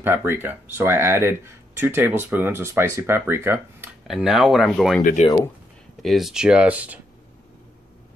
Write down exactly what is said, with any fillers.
paprika. So I added two tablespoons of spicy paprika. And now what I'm going to do is just